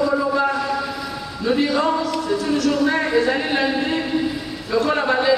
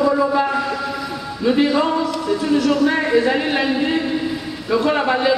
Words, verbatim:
Nous dirons, c'est une journée, et j'allais lundi, le col